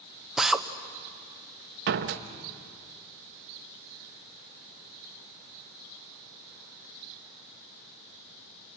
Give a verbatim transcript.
(no speech)